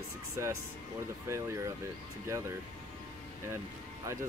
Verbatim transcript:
the success or the failure of it together. And I just